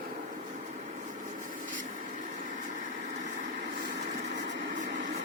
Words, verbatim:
(no speech)